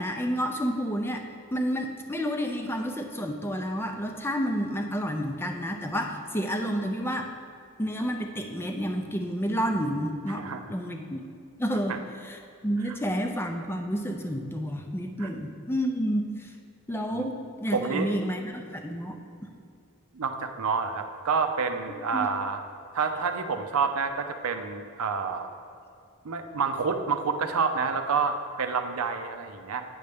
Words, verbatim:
นะไอ้เงาะชมพูเนี่ยมันมันไม่รู้ดิในความรู้สึกส่วนตัวแล้วอะรสชาติมันมันอร่อยเหมือนกันนะแต่ว่าเสียอารมณ์ตรงที่ว่าเนื้อมันไปติดเม็ดเนี่ยมันกินไม่ร่อนเหมือนเงาะลงในเออจะแชร์ให้ฟังความรู้สึกส่วนตัวนิดหนึ่งอืมแล้วอย่างอื่นมีอีกไหมนอกจากเงาะนอกจากเงาะครับก็เป็นอ่าถ้าถ้าที่ผมชอบนะก็จะเป็นอ่ามังคุดมังคุดก็ชอบนะแล้วก็เป็นลำไยอะไรอย่างเงี้ย